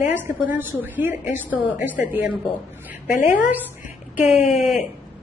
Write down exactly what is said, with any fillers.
Peleas que puedan surgir esto, este tiempo. Peleas que